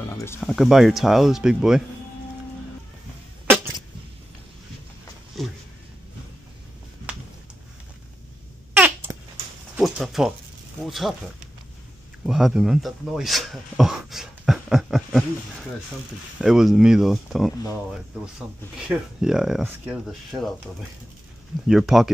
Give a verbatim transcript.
I could buy your tiles, big boy. What the fuck? What's happened? What happened, man? That noise. Oh. Jesus Christ, something. It wasn't me though. Don't. No, there was something here. Yeah, yeah. It scared the shit out of me. Your pocket.